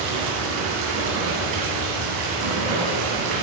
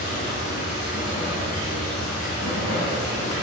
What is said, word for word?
(no speech)